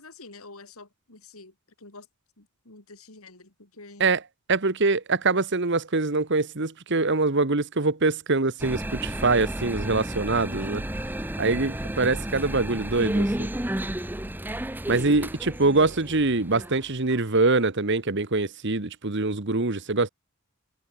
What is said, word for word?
assim, né? Ou é só esse, pra quem gosta muito desse gênero? Porque... É, é porque acaba sendo umas coisas não conhecidas, porque é umas bagulhos que eu vou pescando, assim, no Spotify, assim, os relacionados, né? Aí parece cada bagulho doido, assim. Mas e, e, tipo, eu gosto de bastante de Nirvana também, que é bem conhecido, tipo, de uns grunge. Você gosta?